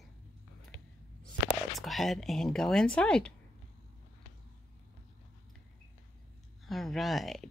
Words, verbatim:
So let's go ahead and go inside. All right.